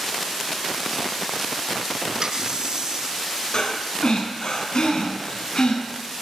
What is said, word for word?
(no speech)